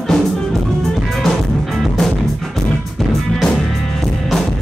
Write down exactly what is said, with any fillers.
(no speech)